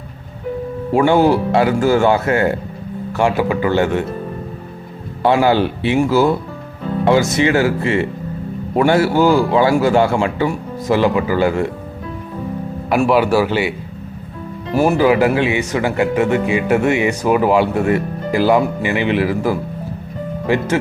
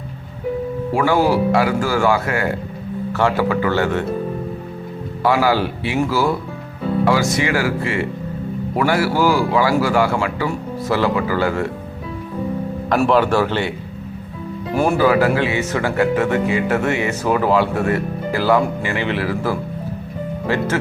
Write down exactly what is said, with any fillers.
உணவு அருந்துவதாக காட்டப்பட்டுள்ளது. ஆனால் இங்கோ அவர் சீடருக்கு உணவு வழங்குவதாக மட்டும் சொல்லப்பட்டுள்ளது. அன்பார்ந்தவர்களே, மூன்று வருடங்கள் இயேசுடன் கற்றது, கேட்டது, இயேசுவோடு வாழ்ந்தது எல்லாம் நினைவில் இருந்தும் பெற்று